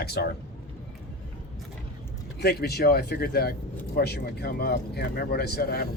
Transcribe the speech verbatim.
Star. Thank you, Michelle. I figured that question would come up. And remember what I said, I have a